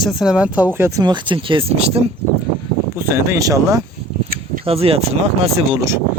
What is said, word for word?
Geçen sene ben tavuk yatırmak için kesmiştim. Bu sene de inşallah kazı yatırmak nasip olur.